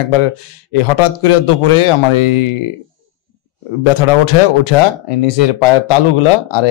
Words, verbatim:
একবার এই হঠাৎ করে দুপুরে আমার এই ব্যথাটা ওঠে উঠা নিচের পায়ের তালুগুলা আর